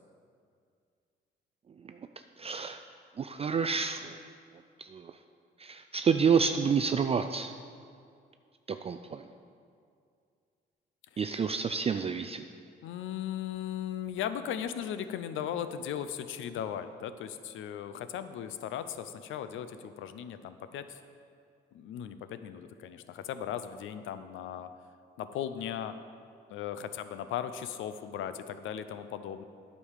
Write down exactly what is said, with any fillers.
Вот. Ну хорошо. Вот, э, что делать, чтобы не сорваться в таком плане? Если уж совсем зависим. М, я бы, конечно же, рекомендовал это дело все чередовать, да, то есть, э, хотя бы стараться сначала делать эти упражнения там по пять, ну, не по пять минут, это, конечно, а хотя бы раз в день, там, на на полдня, э, хотя бы на пару часов убрать и так далее и тому подобное.